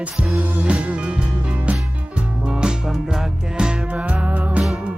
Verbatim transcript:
มอบความรักแก่เรา